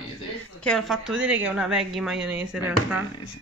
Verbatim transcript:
Che ho fatto vedere che è una veggie maionese in realtà. Maionese.